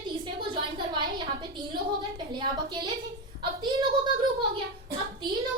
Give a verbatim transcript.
तीसरे को ज्वाइन करवाया, यहाँ पे तीन लोग हो गए, पहले आप अकेले थे, अब तीन लोगों का ग्रुप हो गया। अब तीन लोगों